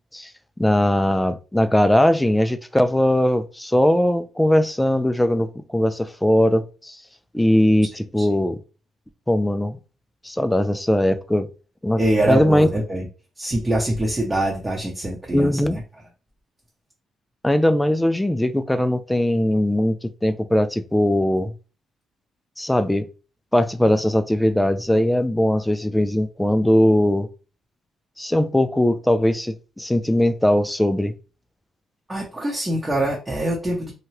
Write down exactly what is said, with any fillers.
na, na garagem, a gente ficava só conversando, jogando conversa fora. E, Sim, sim. tipo, pô, mano, saudades dessa época. Mas E era ainda boa, mais, né, velho? Simpli- a simplicidade da gente sendo criança, uhum. né, cara? Ainda mais hoje em dia que o cara não tem muito tempo pra, tipo, sabe, participar dessas atividades. Aí é bom, às vezes, de vez em quando, ser um pouco, talvez, se- sentimental sobre. Ah, é porque assim, cara, é o tempo de.